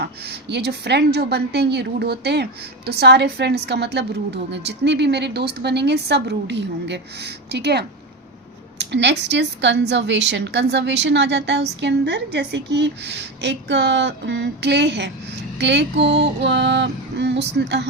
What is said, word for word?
ये जो फ्रेंड जो बनते हैं ये रूड होते हैं, तो सारे फ्रेंड्स का मतलब रूड होंगे, जितने भी मेरे दोस्त बनेंगे सब रूड ही होंगे, ठीक है। Next is conservation. कंजर्वेशन आ जाता है उसके अंदर, जैसे कि एक क्ले है, क्ले को उस